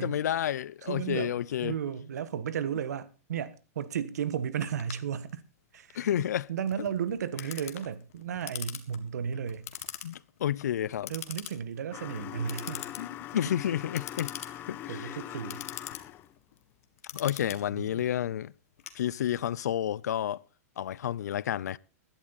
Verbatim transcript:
จะไม่ได้โอเคคือมันแบบโอเค เออแล้วผมก็จะรู้เลยว่าเนี่ยหมดสิทธิ์เกมผมมีปัญหาชัวร์ดังนั้นเราลุ้นตั้งแต่ตรงนี้เลยตั้งแต่หน้าไอ้หมุนตัวนี้เลยโอเคครับเออพอนึกถึงอันนี้แล้วก็เสน่ห์มันเกิดทุกทีโอเควันนี้เรื่อง พี ซี คอนโซลก็เอาไว้เท่านี้แล้วกันนะ